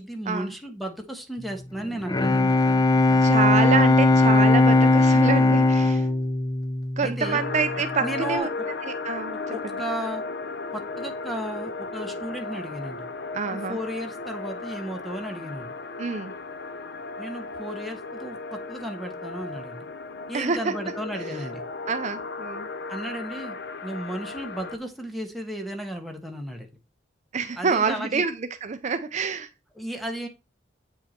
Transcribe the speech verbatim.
ఇది ఆ! మనుషులు బద్ధకస్తుల్ని చేస్తుందని నేనంటానండి. చాలా అంటే చాలా బద్ధకస్తులండి. అయితే కొంతమందయితే నేను పక్కనే ఒ ఉన్నది ఆ! ఒక చెప్పండి. కొత్తగా ఒక ఒక స్టూడెంట్‌ని అడిగానండి. "నువ్వు ఆహా! ఫోర్ ఇయర్స్ తర్వాత ఏమవుతావు?" అని అడిగానండి. హ్మ్. నేను ఫోర్ ఇయర్స్ తర్వాత కొత్తది కనిపెడతాను అన్నాడండి. "ఏం కనిపెడతావు?" అని అడిగానండి. ఆహా! హ్మ్. అన్నాడండి, "నేను మనుషుల్ని బద్ధకస్తులు చేసేది ఏదైనా కనిపెడతాను" అన్నాడండి. అదేంటి అలా ఆల్రెడీ చెప్ ఉంది కదా! ఈ అది